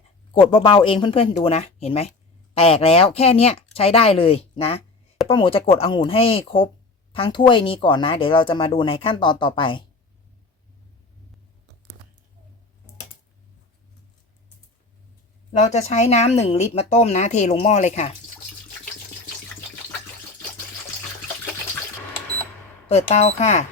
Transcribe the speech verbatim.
กดเบาๆเองเพื่อนๆดูนะเห็นไหมแตกแล้วแค่เนี้ยใช้ได้เลยนะเดี๋ยวป้าหมูจะกดองุ่นให้ครบทั้งถ้วยนี้ก่อนนะเดี๋ยวเราจะมาดูในขั้นตอนต่อไปเราจะใช้น้ำหนึ่งลิตรมาต้มนะเทลงหม้อเลยค่ะเปิดเตาค่ะ